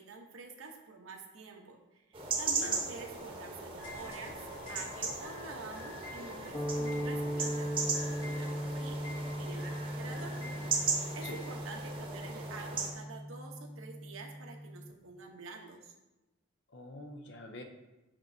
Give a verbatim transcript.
Quedan frescas por más tiempo. También Claro. puedes guardar zanahorias, apio o rábano en un recipiente con agua y en el refrigerador. Es importante poner el agua cada dos o tres días para que no se pongan blandos. Oh, ya veo.